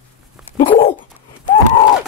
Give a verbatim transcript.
Look!